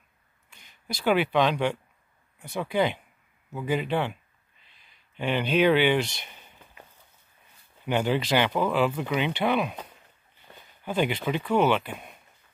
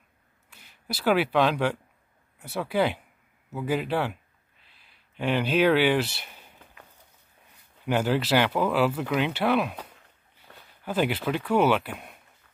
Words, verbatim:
It's going to be fun, but it's okay. We'll get it done. And here is another example of the green tunnel. I think it's pretty cool looking.